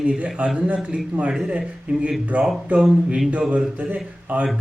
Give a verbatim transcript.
ಇದೆ ಅದನ್ನು ಕ್ಲಿಕ್ ಮಾಡಿದರೆ ನಿಮಗೆ ಡ್ರಾಪ್ ಡೌನ್ ವಿಂಡೋ ಬರುತ್ತದೆ. ಆ